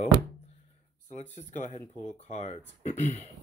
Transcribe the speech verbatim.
So let's just go ahead and pull cards.